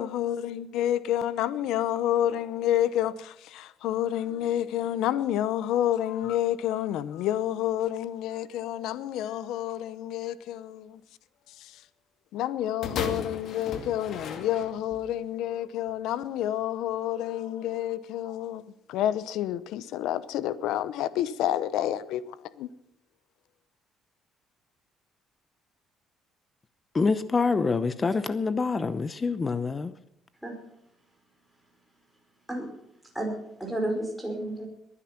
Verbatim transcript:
Ho renge kyo, namyo ho renge kyo, ho renge kyo, namyo ho renge kyo, namyo ho renge kyo, namyo ho renge kyo. Namyo ho renge kyo, namyo ho renge kyo, namyo ho renge kyo. Gratitude, peace and love to the room. Happy Saturday, everyone. Miss Barbara, we started from the bottom. It's you, my love. Uh, um, I, I don't know whose turn it is.